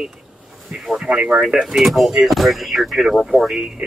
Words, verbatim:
before twenty Marin, that vehicle is registered to the reportee.